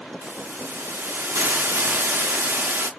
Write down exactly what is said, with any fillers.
(no speech)